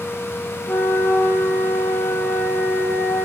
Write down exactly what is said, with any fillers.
(no speech)